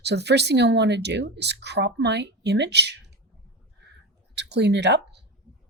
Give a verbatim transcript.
So the first thing I want to do is crop my image to clean it up.